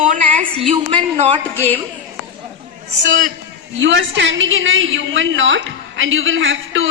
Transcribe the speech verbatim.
known as human knot game. So you are standing in a human knot and you will have to